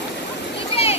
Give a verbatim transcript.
D J